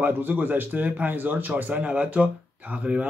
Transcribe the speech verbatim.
بعد روز گذشته پنج هزار و چهارصد و نود تا تقریبا